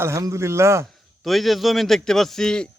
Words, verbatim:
আলহামদুলিল্লাহ। তো এই যে জমি দেখতে পাচ্ছি